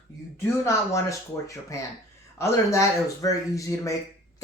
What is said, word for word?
You do not want to scorch your pan. Other than that, it was very easy to make.